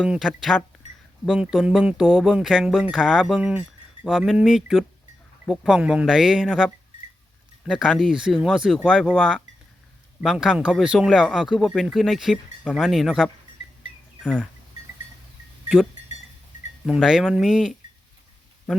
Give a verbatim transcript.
บิ่งชัดๆเบิ่งตนเบิ่งโตเบิ่งแข้งเบิ่งขาเบิ่งว่ามันมีจุดบกพร่องมองใดนะครับในการที่ซื้องัวซื้อควายเพราะว่าบางครั้งเขาไปส่งแล้วอ่าคือว่าเป็นขึ้นในคลิปประมาณนี้นะครับอ่าจุดมองใดมันมีมัน